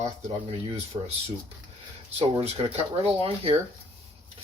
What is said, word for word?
that I'm going to use for a soup. So we're just going to cut right along here.